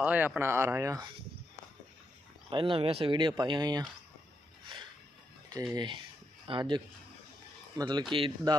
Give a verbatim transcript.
आया अपना आ रहा पहला वैसे वीडियो पाई हुई तो अज मतलब कि